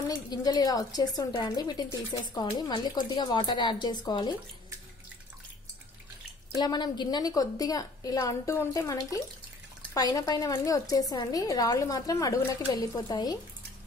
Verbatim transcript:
కొన్ని గింజలు ఇలా వచ్చేస్తుంటాయండి, వీటిని తీసేసుకోవాలి. మళ్ళీ కొద్దిగా వాటర్ యాడ్ చేసుకోవాలి. ఇలా మనం గిన్నెని కొద్దిగా ఇలా అంటూ ఉంటే మనకి పైన పైనవన్నీ వచ్చేసాయండి, రాళ్ళు మాత్రం అడుగునకి వెళ్ళిపోతాయి.